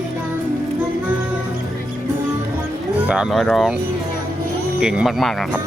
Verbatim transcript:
สาวน้อยร้องเก่งมากๆนะครับ